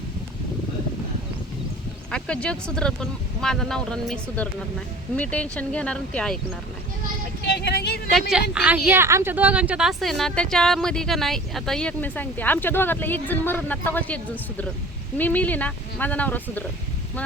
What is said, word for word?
अख्खं जग सुधारत पण माझा नवरा मी सुधारणार नाही. मी टेन्शन घेणार आणि ते ऐकणार नाही. त्याच्या ह्या आमच्या दोघांच्यात असं आहे ना, त्याच्यामध्ये का नाही. आता एक मी सांगते, आमच्या दोघातलं एक जण मरत ना तेव्हाच एक जण सुधरत. मी मिली ना माझा नवरा सुधरत.